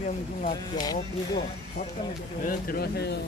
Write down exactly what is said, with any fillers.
명승학교 그리고 박사님 들어오세요.